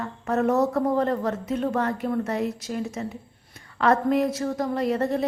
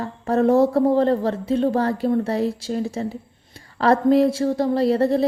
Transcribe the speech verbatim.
పరలోకము వలె వర్ధిల్లు భాగ్యమును దయచేయండి తండ్రి. ఆత్మీయ జీవితంలో ఎదగలే